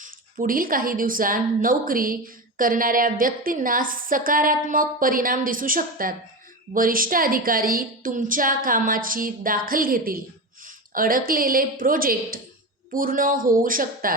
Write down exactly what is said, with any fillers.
पुढील काही दिवसांत नोकरी करणाऱ्या व्यक्तींना सकारात्मक परिणाम दिसू शकतात. वरिष्ठ अधिकारी तुमच्या कामाची दखल घेतील. अडकलेले प्रोजेक्ट पूर्ण होऊ शकतात.